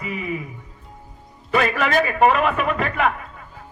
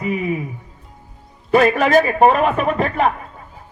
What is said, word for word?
तो एकलव्य कौरवासोबत भेटला